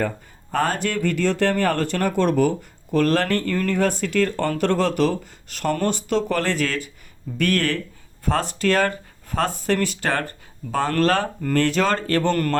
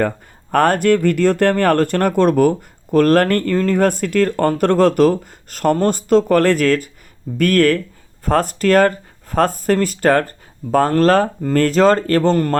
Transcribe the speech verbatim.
আজ এই ভিডিওতে আমি আলোচনা করব কল্যাণী ইউনিভার্সিটির অন্তর্গত সমস্ত কলেজের BA first year first semester Bangla major এবং